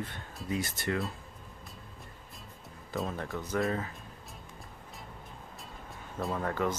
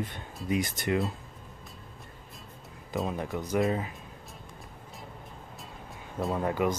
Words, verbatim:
these two, the one that goes there, the one that goes